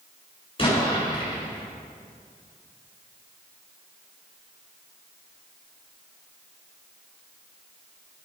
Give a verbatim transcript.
(no speech)